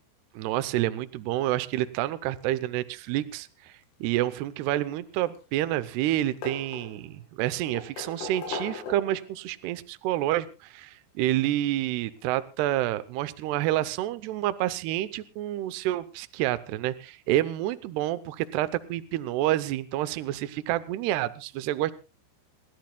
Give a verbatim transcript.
Nossa, ele é muito bom. Eu acho que ele tá no cartaz da Netflix e é um filme que vale muito a pena ver. Ele tem, é assim, é ficção científica, mas com suspense psicológico. Ele trata, mostra uma relação de uma paciente com o seu psiquiatra, né? É muito bom porque trata com hipnose, então assim, você fica agoniado. Se você gosta